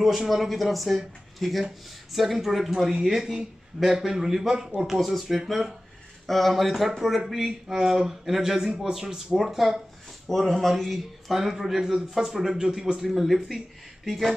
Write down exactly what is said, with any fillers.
Ocean वालों की तरफ से, ठीक है। सेकंड प्रोडक्ट हमारी ये थी, बैक पेन रिलीवर और पोस्टर स्ट्रेटनर। हमारी थर्ड प्रोडक्ट भी एनर्जाइजिंग पोस्टर सपोर्ट था, और हमारी फाइनल प्रोडक्ट जो फर्स्ट प्रोडक्ट जो थी वो स्लिम एंड लिफ्ट थी, ठीक है।